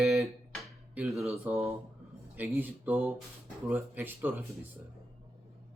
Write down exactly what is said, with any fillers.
예를 들어서 백이십 도, 백십 도를 할 수도 있어요.